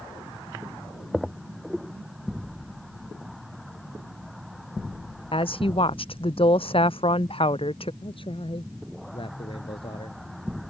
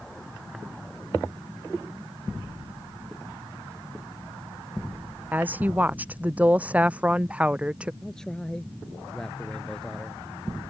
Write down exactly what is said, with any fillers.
As he watched, the dull saffron powder took... I'll try. That's the rainbow powder.